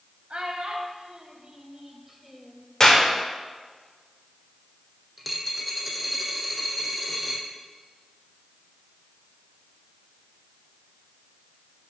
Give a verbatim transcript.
I actually need to.